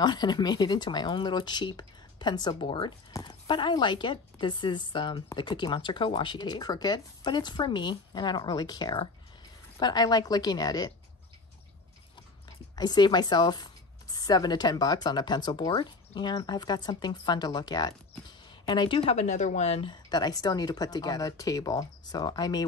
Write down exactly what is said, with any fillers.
and I made it into my own little cheap pencil board. But I like it. This is um, the Cookie Monster Co. washi tape. It's crooked, but it's for me, and I don't really care. But I like looking at it. I saved myself seven to ten bucks on a pencil board, and I've got something fun to look at. And I do have another one that I still need to put together on the table, so I may